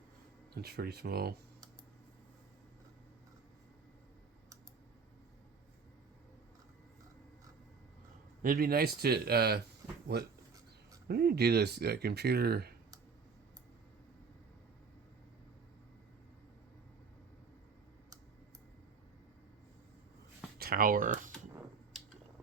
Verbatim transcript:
It's pretty small. It'd be nice to, uh, what, when do you do this, uh, computer? Tower.